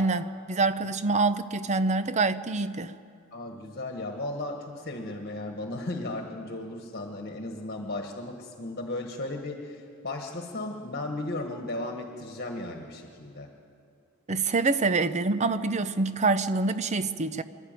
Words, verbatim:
Aynen. Biz arkadaşımı aldık geçenlerde, gayet de iyiydi. Aa, güzel ya. Vallahi çok sevinirim eğer bana yardımcı olursan. Hani en azından başlama kısmında böyle şöyle bir başlasam ben biliyorum onu devam ettireceğim yani bir şekilde. E, Seve seve ederim ama biliyorsun ki karşılığında bir şey isteyeceğim.